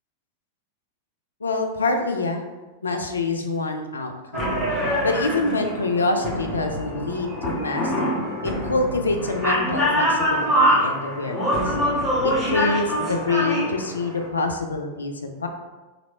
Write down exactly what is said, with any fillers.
Well, partly, yeah. Mastery is one outcome. But even when curiosity doesn't lead to mastery, it cultivates a mental flexibility and awareness. It trains the brain to see the possibilities of